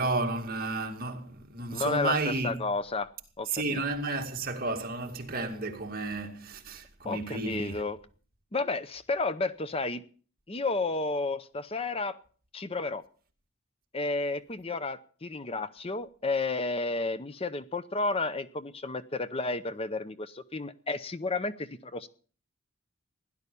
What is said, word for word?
però non, non, non, non sono è la mai... stessa cosa, ho Sì, non è capito. mai la stessa cosa, non ti prende come, come i Ho primi. capito. Vabbè, s- però Alberto, sai, io stasera ci proverò. E quindi ora ti ringrazio, eh, mi siedo in poltrona e comincio a mettere play per vedermi questo film e sicuramente ti farò